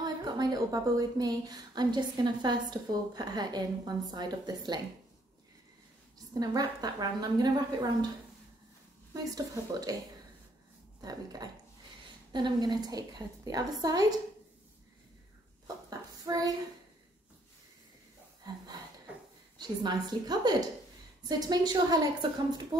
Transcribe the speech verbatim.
I've got my little bubble with me. I'm just going to first of all put her in one side of the sling. Just going to wrap that round. I'm going to wrap it around most of her body. There we go. Then I'm going to take her to the other side, pop that through, and then she's nicely covered. So to make sure her legs are comfortable,